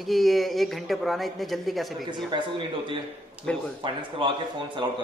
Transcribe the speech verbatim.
कि ये एक घंटे पुराना इतने जल्दी कैसे बिक गया? किसी पैसों की नीड होती है, बिल्कुल फाइनेंस करवा के फोन सेल आउट